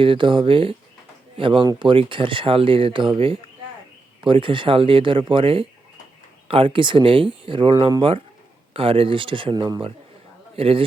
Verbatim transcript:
দিতে হবে এবং পরীক্ষার সাল দিয়ে দিতে হবে। পরীক্ষার সাল দিয়ে দেওয়ার পরে আর কিছু নেই, রোল নাম্বার আর রেজিস্ট্রেশন নাম্বার।